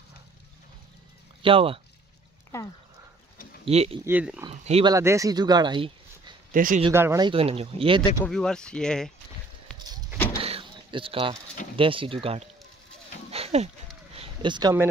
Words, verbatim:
क्या हुआ? क्या? ये ये ही वाला देसी जुगाड़ आई, देसी जुगाड़ बनाई तो इन्हें जो ये देखो व्यूअर्स, ये है इसका देसी जुगाड़ इसका मैंने